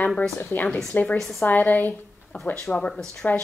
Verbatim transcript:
members of the Anti-Slavery Society, of which Robert was treasurer.